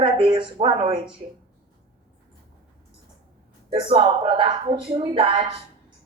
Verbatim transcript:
Agradeço. Boa noite. Pessoal, para dar continuidade